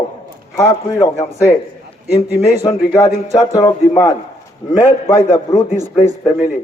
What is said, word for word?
Hakui Rong Ham said, intimation regarding charter of demand made by the Bru displaced family.